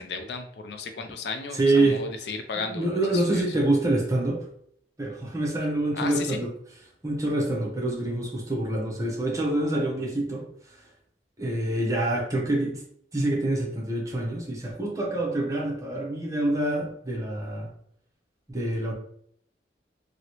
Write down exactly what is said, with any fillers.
endeudan por no sé cuántos años a Sí, modo de seguir pagando no, los no- no sé si te estudios. gusta el stand-up, pero me salen luego un Ah, chorro de sí, sí. stand-up, un chorro de stand-uperos gringos justo burlándose de eso. De hecho, de donde salió un viejito, eh, ya creo que di- dice que tiene setenta y ocho años y dice, justo acabo de terminar de pagar mi deuda de la, de la